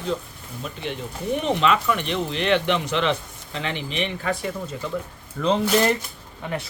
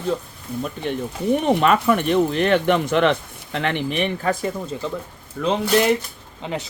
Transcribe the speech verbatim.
જો મટીરિયલ જો કૂણું માખણ જેવું એકદમ સરસ. અને આની મેઇન ખાસિયત શું છે ખબર? લોંગ બેલ્ટ અને